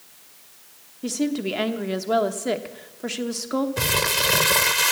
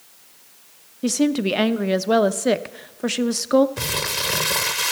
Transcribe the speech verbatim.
She seemed to be angry as well as sick, for she was scolding.